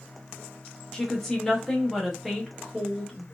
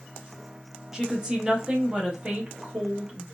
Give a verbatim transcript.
She could see nothing but a faint, cold